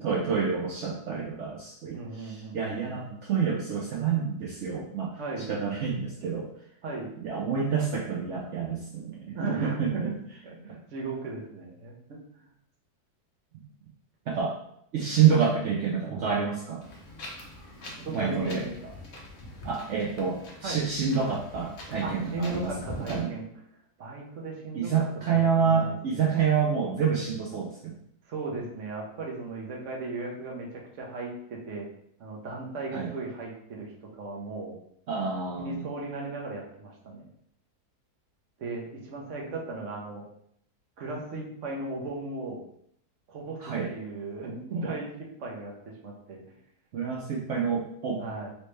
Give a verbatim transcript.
トイ、トイレをおっしゃったりとか、すごい。いうんうんうん。やいや、トイレもすごい狭いんですよ。まあ、仕はい。方ないんですけど。はい。いや、思い出したけど嫌、嫌ですね。地獄ですね。なんか、しんどかった経験なんか他ありますか？どこバイトで。にですか？あ、えっと、し、はい。しんどかった体あ、験としんどかっかありますか？他に。た体験。バイトでしん居酒どかった体屋は、験。居酒屋はもう全部しんどそうですけど。そうですね。やっぱりその居酒屋で予約がめちゃくちゃ入ってて、あの団体がはい。すごい入ってる日とかはもう死にあそうになりながらやってましたね。で、一番最悪だったのが、あの、グラスいっぱいのお盆をこぼすっあ、はてい。いう大失敗をやってしまって、フランスいっぱいの、お、はい。